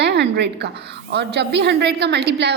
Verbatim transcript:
है हंड्रेड का, और जब भी हंड्रेड का मल्टीप्लाई